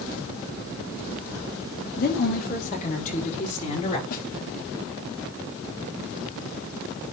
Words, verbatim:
Then only for a second or two did he stand erect.